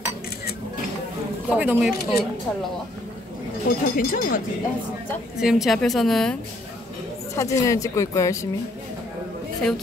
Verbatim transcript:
컵이 너무 예뻐. 잘 나와. 어, 다 괜찮은 것 같은데. 아, 진짜? 지금 제 앞에서는 사진을 찍고 있고 열심히. 새우